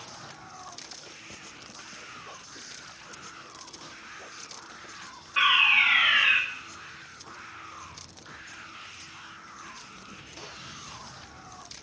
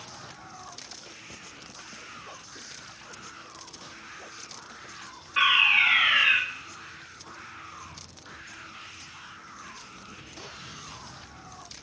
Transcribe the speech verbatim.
(no speech)